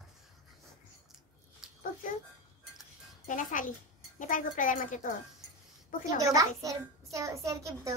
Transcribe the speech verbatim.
पुग्छु बेला साली नेपालको प्रधानमन्त्रीको पुग्छु देउबा शेर शेर के